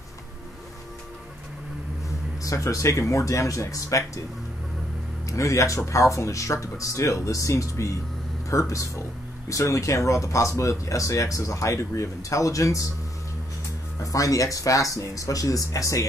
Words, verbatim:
Sector has taken more damage than expected. I know the X were powerful and destructive, but still, this seems to be purposeful. We certainly can't rule out the possibility that the S A X has a high degree of intelligence. I find the X fascinating, especially this S A